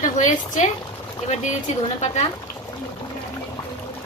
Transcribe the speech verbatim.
হয়ে এসছে, এবার দিয়ে দিচ্ছি ধনে পাতা।